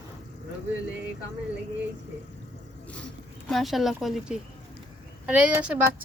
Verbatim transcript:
মাশাআল্লাহ কোয়ালিটি। আর এই আছে বাচ্চা